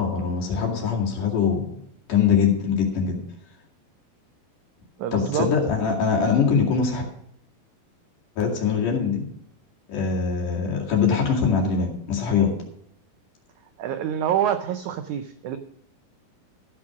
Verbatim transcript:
آه، المسرحيات بصراحة مسرحياته جامدة جدًا، جدًا، جدًا. طب تصدّق بالضبط. أنا أنا أنا ممكن يكون مسرحيات سمير غانم دي آآ كانت بتضحّكني أكتر من عادل إمام، مسرحيات. ال اللي هو تحسّه خفيف ال